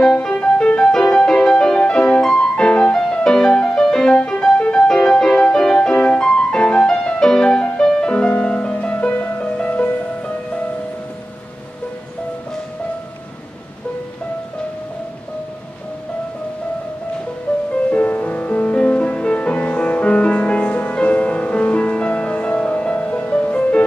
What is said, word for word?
(no speech)